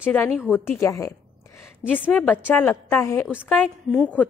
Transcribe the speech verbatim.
बच्चेदानी होती क्या है? जिसमें बच्चा लगता है उसका एक मुख होता